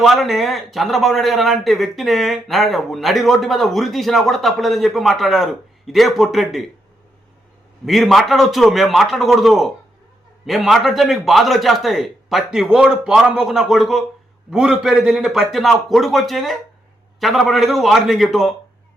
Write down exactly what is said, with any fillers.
వాళ్ళని చంద్రబాబు నాయుడు గారు అలాంటి వ్యక్తిని నడి రోడ్డు మీద ఉరి తీసినా కూడా తప్పలేదని చెప్పి మాట్లాడారు ఇదే పొట్టిరెడ్డి. మీరు మాట్లాడవచ్చు, మేము మాట్లాడకూడదు. మేము మాట్లాడితే మీకు బాధలు వచ్చేస్తాయి. పత్తి ఓడు పోరంబోకు నా కొడుకు, ఊరు పేరు తెలియని పత్తి నా కొడుకు వచ్చేది చంద్రబాబు నాయుడు గారు వార్నింగ్ ఇవ్వటం.